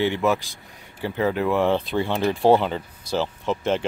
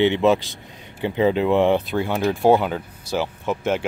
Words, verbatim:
eighty bucks compared to uh, three hundred, four hundred. So hope that got